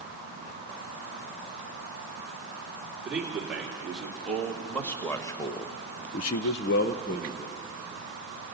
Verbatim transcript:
Beneath the bank was an old musquash hole, which he was well acquainted with.